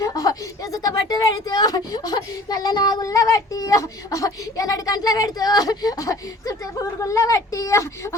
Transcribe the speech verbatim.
ఇసుక బట్టి పెడితే నల్ల నాగుల్ల బట్టి ఎన్నటి కంట్ల పెడితే చుట్టూ పురుగుల్ల బట్టి